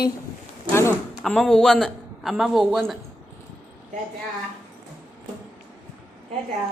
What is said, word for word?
ആണോ അമ്മ പോവാന്ന് അമ്മ പോവാന്ന്